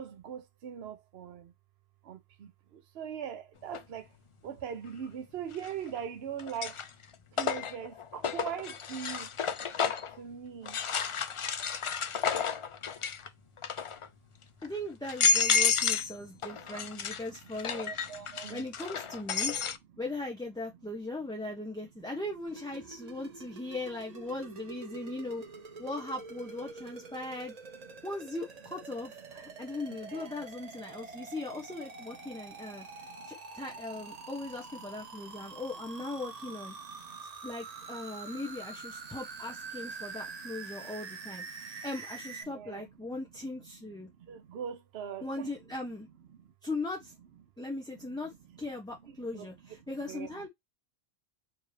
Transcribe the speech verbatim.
just ghosting off on on people. So yeah, that's like what I believe in. So hearing that you don't like teenagers quite new to me. I think that is just what makes us different, because for me, when it comes to me, whether I get that closure, whether I don't get it, I don't even try to want to hear like what's the reason, you know, what happened, what transpired. Once you cut off, I don't know, though that's something I also, you see, you're also like working and uh, t- um, always asking for that closure. And, oh, I'm now working on, like, uh, maybe I should stop asking for that closure all the time. Um, I should stop like wanting to, to ghost us. wanting um to not let me say to not care about closure, because sometimes